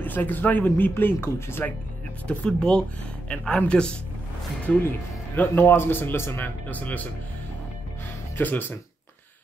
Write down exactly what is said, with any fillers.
It's like it's not even me playing, coach. It's like it's the football, and I'm just truly. No, Nawaz, listen, listen, man, listen, listen, just listen.